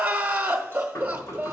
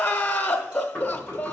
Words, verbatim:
(no speech)